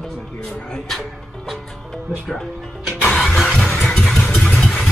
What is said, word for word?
So here, right? Let's try.